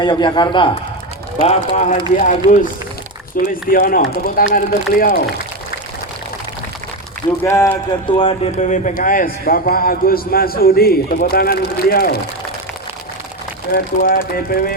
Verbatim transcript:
Yogyakarta, Bapak Haji Agus Sulistiono, tepuk tangan untuk beliau. Juga Ketua D P W P K S Bapak Agus Masudi, tepuk tangan untuk beliau. Ketua D P W